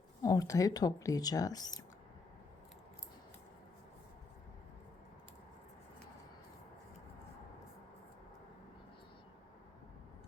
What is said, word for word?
ortayı toplayacağız.